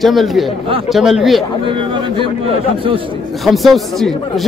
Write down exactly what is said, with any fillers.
كم البيع؟ كم البيع؟ خمسة وستين. خمسة وستين.